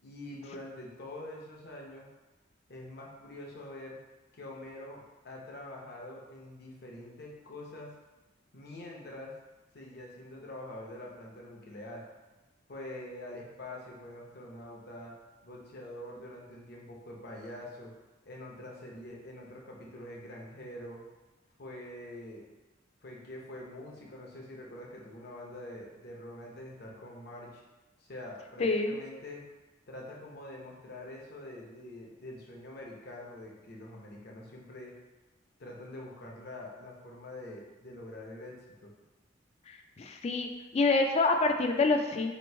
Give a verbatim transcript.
Y durante todos esos años es más curioso ver que Homero ha trabajado en diferentes cosas mientras seguía siendo trabajador de la planta nuclear. Fue al espacio, fue astronauta, boxeador, durante un tiempo fue payaso, en otra serie, en otros capítulos es granjero, fue, fue que fue músico, no sé si recuerdas que tuvo una banda de, de rock antes de estar con March. O sea, Sí, prácticamente trata como de mostrar eso de, de- del sueño americano, de que los americanos siempre tratan de buscar la, la forma de, de lograr el éxito. sí. Y de hecho, a partir de los